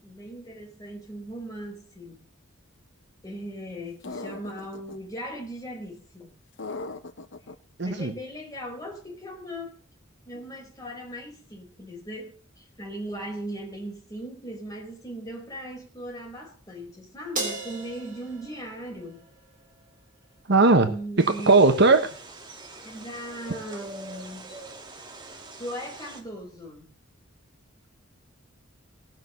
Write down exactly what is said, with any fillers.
bem interessante, um romance é, que chama O Diário de Janice. Achei Uhum. bem legal. Lógico que é uma, é uma história mais simples, né? A linguagem é bem simples, mas assim, deu pra explorar bastante, sabe? É por meio de um diário Ah, e qu- qual e autor? da Zoé Cardoso.